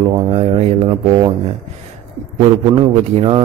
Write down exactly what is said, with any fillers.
சொல்லுவாங்க, அதெல்லாம் எல்லாம் போவாங்க. ஒரு பொண்ணுக்கு பார்த்தீங்கன்னா